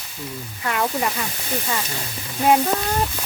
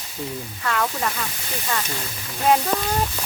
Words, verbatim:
ขาวคุณล่ะค่ะสีค่ะแมนเบิร์ด